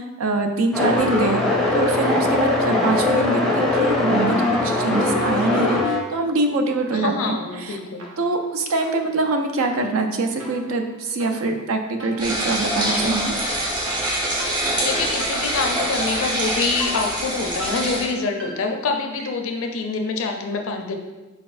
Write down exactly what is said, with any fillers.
अ, तीन चार दिन गए, तो फिर हम उसके बाद अ, पाँचवें दिन देखते हैं कि यार हमारे में तो कुछ चेंजेस आ ही नहीं रहे, तो हम डिमोटिवेट हो हाँ, जाते हैं। हाँ, बिल्कुल। तो उस टाइम पे मतलब हमें क्या करना चाहिए? ऐसे कोई टिप्स या फिर प्रैक्टिकल ट्रिक्स आप बताना चाहेंगे? देखिए, किसी भी काम को करने का जो भी आउटपुट होता है ना, जो भी रिज़ल्ट होता है, वो कभी भी दो दिन में, तीन दिन में, चार दिन में, पाँच दिन